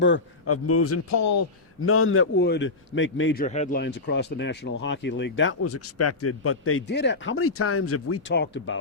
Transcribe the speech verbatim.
of moves, and Paul, none that would make major headlines across the National Hockey League. That was expected, but they did. How many times have we talked about